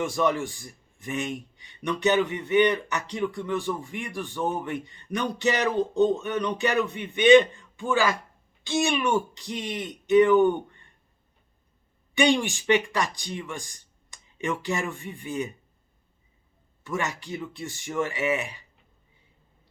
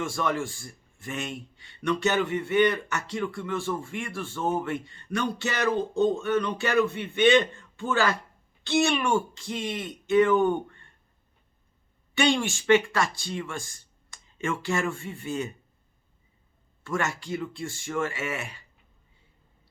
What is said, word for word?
meus olhos veem, não quero viver aquilo que meus ouvidos ouvem, não quero, eu não quero viver por aquilo que eu tenho expectativas, eu quero viver por aquilo que o Senhor é.